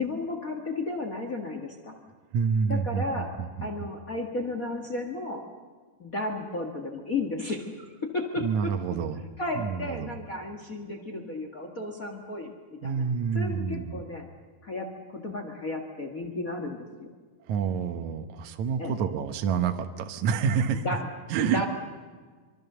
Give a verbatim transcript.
自分も完璧ではないじゃないですか。うんうんうんだから、うんうんあの、相手の男性も、ダンポンとでもいいんですよ。うん。なるほど。帰っなるほて、なんど。か安心できるというか、お父さんっぽいみうーたいな。それも結構ん。ね、はや言葉が流行って人気があるんですよ。はあ、あ、その言ええ。葉は知らなかったですね。ダンダン